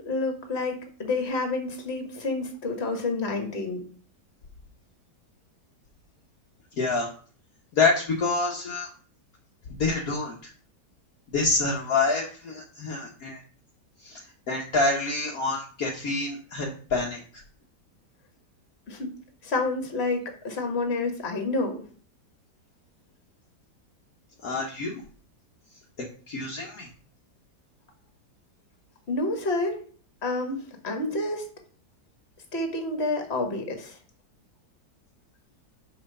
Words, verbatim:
look like they haven't slept since two thousand nineteen. Yeah, that's because uh, they don't. They survive uh, en- entirely on caffeine and panic. Sounds like someone else I know. Are you accusing me? No, sir. Um, I'm just stating the obvious.